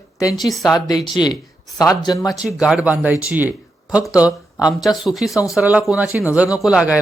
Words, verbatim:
त्यांची साथ द्यायची आहे, सात जन्माची गाठ बांधायची आहे. फक्त आमच्या सुखी संसाराला कोणाची नजर नको लागायला.